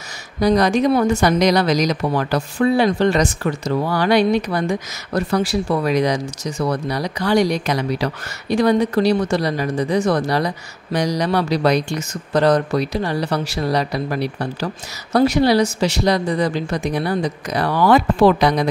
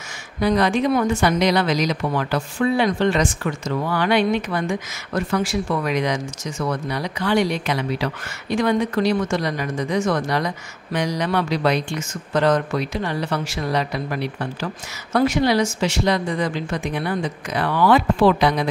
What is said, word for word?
நாங்கள் அதிகமாக வந்து சண்டேலாம் வெளியில் போக மாட்டோம், ஃபுல் அண்ட் ஃபுல் ரெஸ்ட் கொடுத்துருவோம். ஆனால் இன்றைக்கி வந்து ஒரு ஃபங்க்ஷன் போக வேண்டியதாக இருந்துச்சு. ஸோ அதனால் காலையிலேயே கிளம்பிட்டோம். இது வந்து குனியமுத்தூரில் நடந்தது. ஸோ அதனால் மெல்லமாக அப்படி பைக்கில் சூப்பராக போயிட்டு நல்ல ஃபங்க்ஷனெல்லாம் அட்டன் பண்ணிட்டு வந்துட்டோம். ஃபங்க்ஷனில் எல்லாம் ஸ்பெஷலாக இருந்தது அப்படின்னு பார்த்திங்கன்னா அந்த ஆர்ட் போட்டாங்க. அந்த